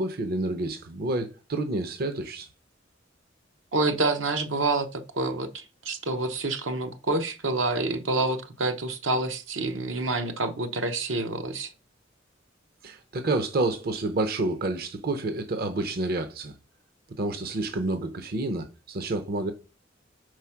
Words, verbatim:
кофе или энергетиков бывает труднее сосредоточиться. Ой, да, знаешь, бывало такое вот, что вот слишком много кофе пила, и была вот какая-то усталость, и внимание как будто рассеивалось. Такая усталость после большого количества кофе– это обычная реакция, потому что слишком много кофеина сначала помогает